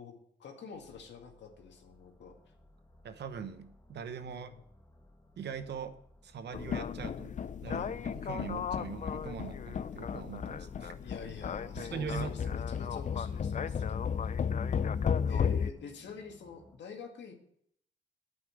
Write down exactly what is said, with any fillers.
学問すら知らなかったですもん、僕は。いや、多分、誰でも意外とサバリをやっちゃうと、誰でも興味持っちゃうような学問なのかなって僕は思ったりするんですけど。いやいや、人によりますよね。めちゃめちゃ面白いです。えー、で、ちなみにその大学院